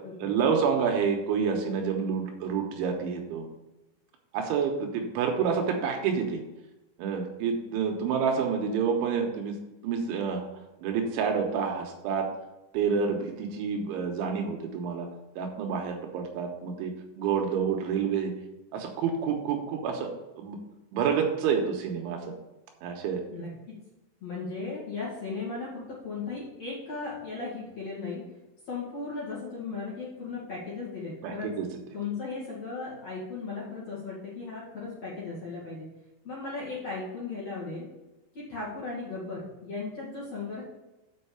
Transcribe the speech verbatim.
Love song आहे, कोई हसीना जब लूट रूठ जाती है तो. असं ते भरपूर असं ते पॅकेज आहे ते. अ, की त तुम्हाला असं म्हणजे जेव्हा पण तुम्ही तुम्ही अ, घडीत सॅड होता, हसतात, टेरर, भीतीची अ, जाणीव होते तुम्हाला. त्यातनं बाहेर पडतात. मग ते घोडदौड, रेल्वे असं खूप, खूप, खूप, खूप असं भरगच्च आहे तो सिनेमा असं. असे नक्कीच. म्हणजे या सिनेमानं फक्त कोणताही एका याला हिट केलेलं नाही. संपूर्ण जसं तुम्ही म्हणाले, की एक पूर्ण पॅकेजच दिलेत. खरंच पॅकेजच आहे ते. तुमचं हे सगळं ऐकून मला खरंच असं वाटतं, की हा खरंच पॅकेज असायला पाहिजे. मग मला एक ऐकून घ्यायला आवडेल, की ठाकूर आणि गब्बर यांच्यात जो संघर्ष